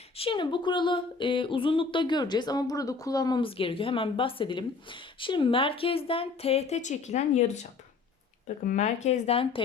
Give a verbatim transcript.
Şimdi bu kuralı e, uzunlukta göreceğiz ama burada kullanmamız gerekiyor. Hemen bahsedelim. Şimdi merkezden teğete çekilen yarıçap. Bakın merkezden